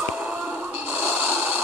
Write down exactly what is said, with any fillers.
(no speech)